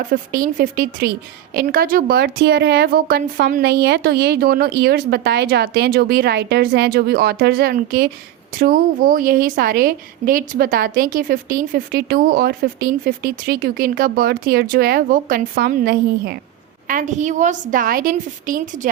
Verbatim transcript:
Fifteen fifty three. इनका जो birth year है वो कंफर्म नहीं है, तो ये दोनों ईयर्स बताए जाते हैं। जो भी राइटर्स हैं, जो भी ऑथर्स हैं, उनके थ्रू वो यही सारे डेट्स बताते हैं कि फिफ्टीन फिफ्टी टू और फिफ्टीन फिफ्टी थ्री, क्योंकि इनका बर्थ ईयर जो है वो कंफर्म नहीं है। And he was died in fifteenth